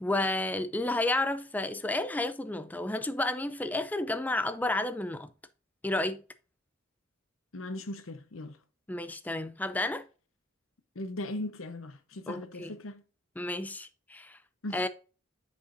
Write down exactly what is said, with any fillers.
واللي هيعرف سؤال هياخد نقطة، وهنشوف بقى مين في الآخر جمع أكبر عدد من النقط. ايه رأيك؟ ما عنديش مشكلة، يلا. ماشي تمام، هبدأ أنا. ابدأ انت، انا واحد مش صاحبة اوكي الفكرة. ماشي. آه